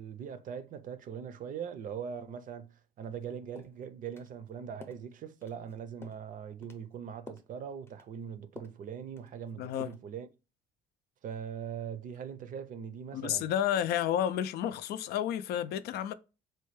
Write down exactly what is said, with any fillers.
البيئه بتاعتنا بتاعت شغلنا شويه، اللي هو مثلا انا ده جالي جالي, جالي مثلا فلان ده عايز يكشف، فلا انا لازم يجيبه يكون معاه تذكره وتحويل من الدكتور الفلاني وحاجه من الدكتور اها. الفلاني. فدي، هل انت شايف ان دي بس مثلا؟ ده هي- هو مش مخصوص قوي في بيئة العمل.